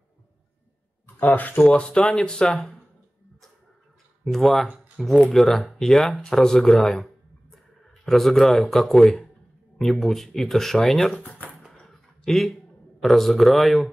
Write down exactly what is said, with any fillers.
А что останется, два воблера я разыграю. Разыграю какой-нибудь Ито Шайнер и разыграю